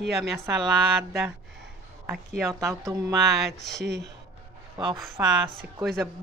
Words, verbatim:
Aqui, ó, minha salada. Aqui, ó, tá o tomate, o alface, coisa